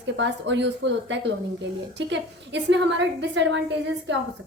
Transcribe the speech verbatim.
के पास और यूजफुल होता है क्लोनिंग के लिए। ठीक है, इसमें हमारा डिसएडवांटेजेस क्या हो सकता है?